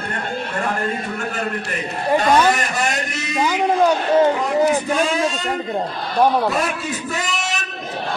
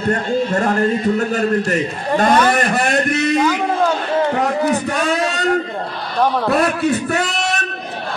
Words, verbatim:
घराने खुल्ले कर मिलते पाकिस्तान पाकिस्तान